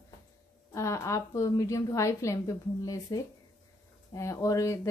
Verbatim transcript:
आप medium to high flame पे भून लें इसे। और